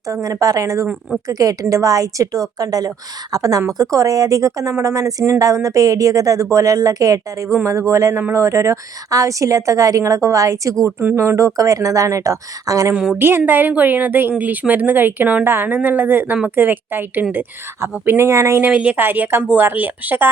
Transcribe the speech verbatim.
അങ്ങനെ പറയണതും ഒക്കെ കേട്ടിട്ടുണ്ട്, വായിച്ചിട്ടും ഒക്കെ ഉണ്ടല്ലോ. അപ്പം നമുക്ക് കുറേ അധികമൊക്കെ നമ്മുടെ മനസ്സിനുണ്ടാകുന്ന പേടിയൊക്കെ അതുപോലെയുള്ള കേട്ടറിവും അതുപോലെ നമ്മൾ ഓരോരോ ആവശ്യമില്ലാത്ത കാര്യങ്ങളൊക്കെ വായിച്ച് കൂട്ടുന്നതുകൊണ്ടും ഒക്കെ വരുന്നതാണ് കേട്ടോ. അങ്ങനെ മുടി എന്തായാലും കൊഴിയണത് ഇംഗ്ലീഷ് മരുന്ന് കഴിക്കണോണ്ടാണെന്നുള്ളത് നമുക്ക് വ്യക്തമായിട്ടുണ്ട്. അപ്പോൾ പിന്നെ ഞാൻ അതിനെ വലിയ കാര്യമാക്കാൻ പോകാറില്ല. പക്ഷെ